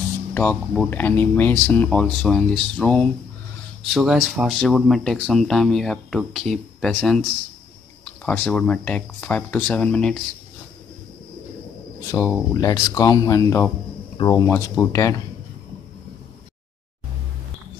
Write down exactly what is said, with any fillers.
talk about animation also in this room. So guys, fast reboot may take some time, you have to keep patience. Fast reboot may take five to seven minutes. So let's come when the ROM was booted.